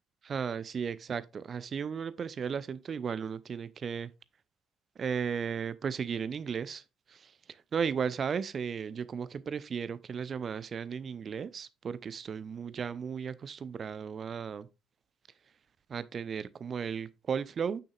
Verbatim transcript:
Ah, sí, exacto. Así uno le percibe el acento, igual uno tiene que, eh, pues, seguir en inglés. No, igual, ¿sabes? Eh, yo como que prefiero que las llamadas sean en inglés porque estoy muy, ya muy acostumbrado a, a tener como el call flow.